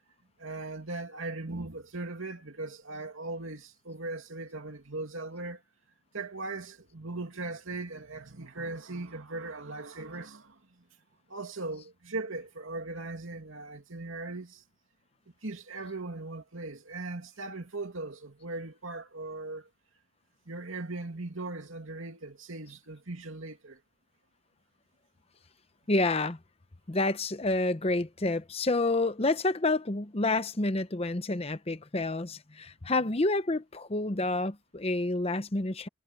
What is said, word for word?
and then I remove a third of it because I always overestimate how many clothes I'll wear. Tech wise, Google Translate and X E Currency Converter are lifesavers. Also, Tripit for organizing uh, itineraries. It keeps everyone in one place. And snapping photos of where you park or your Airbnb door is underrated, saves confusion later. Yeah, that's a great tip. So let's talk about last minute wins and epic fails. Have you ever pulled off a last minute